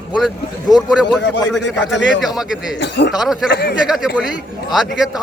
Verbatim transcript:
বলে জোর করে বলছে আমাকে দে, তারা সেটা বুঝে গেছে বলি আজকে